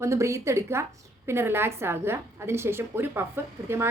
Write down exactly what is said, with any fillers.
ഒന്ന് ബ്രീത്ത് എടുക്കുക, പിന്നെ റിലാക്സ് ആകുക. അതിനുശേഷം ഒരു പഫ് കൃത്യമായി